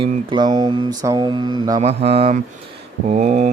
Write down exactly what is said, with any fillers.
क्लौं सौं नमः। ओम